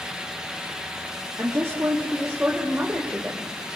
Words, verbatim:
I'm just going to be a sort of mother to them.